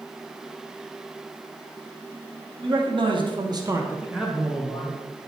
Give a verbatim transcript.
We recognised from the start that the abnormal line